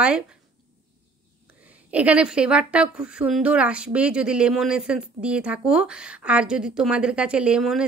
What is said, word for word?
এখানে ফ্লেভারটাও খুব সুন্দর আসবে যদি লেমন এসেন্স দিয়ে থাকো। আর যদি তোমাদের কাছে লেমন